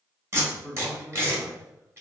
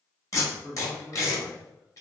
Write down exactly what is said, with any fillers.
Forgotten or not.